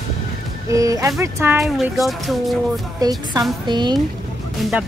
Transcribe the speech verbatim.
Uh, every time we go to take something in the